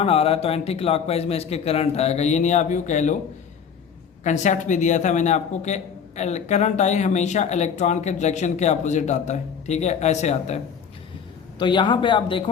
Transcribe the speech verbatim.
आ रहा है तो एंटी क्लॉकवाइज में इसके करंट आएगा। ये नहीं आप यूँ कह लो, कंसेप्ट भी दिया था मैंने आपको कि करंट आई हमेशा इलेक्ट्रॉन के डायरेक्शन के अपोजिट आता है, ठीक है, ऐसे आता है। तो यहाँ पे आप देखो